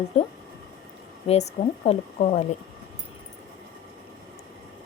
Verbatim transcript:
Salt వేసుకొని కలుపుకోవాలి.